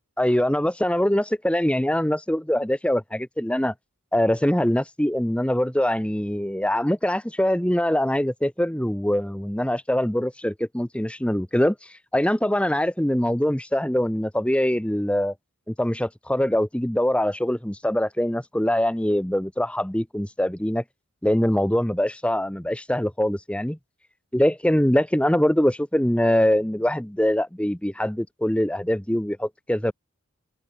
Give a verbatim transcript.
ايوه، انا بس انا برضو نفس الكلام، يعني انا نفسي برضو اهدافي او الحاجات اللي انا آه، راسمها لنفسي، ان انا برضو يعني ع- ممكن عايز شويه دي، ان انا لا انا عايز اسافر و... وان انا اشتغل بره في شركات مالتي ناشونال وكده. اي نعم طبعا انا عارف ان الموضوع مش سهل، وان طبيعي ال... انت مش هتتخرج او تيجي تدور على شغل في المستقبل هتلاقي الناس كلها يعني ب- بترحب بيك ومستقبلينك، لان الموضوع ما بقاش صعب، ما بقاش سهل خالص يعني. لكن لكن انا برضو بشوف ان ان الواحد لا بي- بيحدد كل الاهداف دي وبيحط كذا